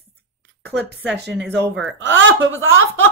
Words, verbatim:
clip session is over. Oh, it was awful.